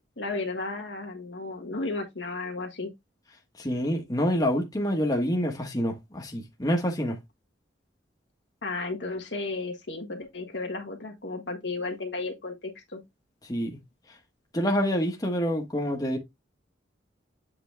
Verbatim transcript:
La verdad, no, no me imaginaba algo así. Sí, no, y la última yo la vi y me fascinó, así, me fascinó. Ah, entonces sí, pues tenéis que ver las otras como para que igual tengáis el contexto. Sí, yo las había visto, pero como te